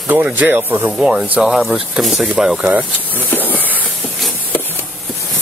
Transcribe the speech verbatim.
going to jail for her warrant, so I'll have her come and say goodbye, okay?